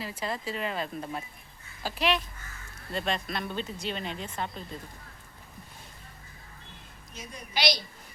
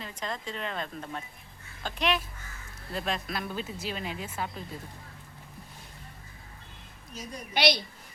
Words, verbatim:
வச்சாதான் திருவிழா வருந்த மாதிரி. ஓகே, இதை பார், நம்ம வீட்டு ஜீவன் நிறைய சாப்பிட்டுக்கிட்டு இருக்கு.